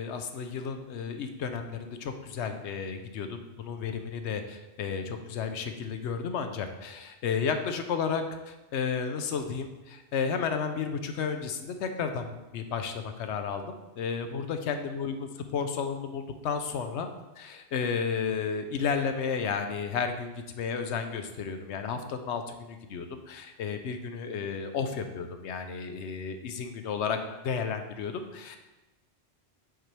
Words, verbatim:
Eee, aslında yılın, eee, ilk dönemlerinde çok güzel, eee, gidiyordum. Bunun verimini de, eee, çok güzel bir şekilde gördüm ancak, eee, yaklaşık olarak, eee, nasıl diyeyim, eee, hemen hemen bir buçuk ay öncesinde tekrardan bir başlama kararı aldım. Eee, burada kendime uygun spor salonunu bulduktan sonra, eee, ilerlemeye, yani her gün gitmeye özen gösteriyordum. Yani haftanın altı günü gidiyordum. Eee, bir günü, eee, off yapıyordum, yani, eee, izin günü olarak değerlendiriyordum.